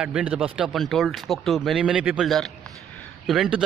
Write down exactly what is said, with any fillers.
I had been to the bus stop and told, spoke to many, many people there. We went to the